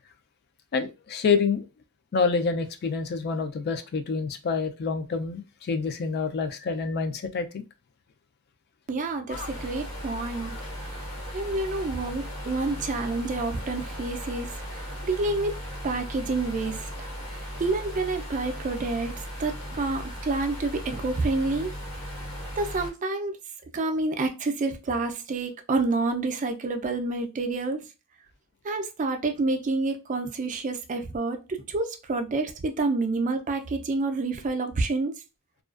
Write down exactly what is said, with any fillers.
And sharing knowledge and experience is one of the best way to inspire long-term changes in our lifestyle and mindset, I think. Yeah, that's a great point. And you know what? One challenge I often face is dealing with packaging waste. Even when I buy products that ca- claim to be eco-friendly, they sometimes come in excessive plastic or non-recyclable materials. I have started making a conscientious effort to choose products with a minimal packaging or refill options.